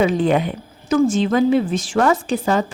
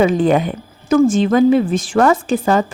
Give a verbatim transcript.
कर लिया है। तुम जीवन में विश्वास के साथ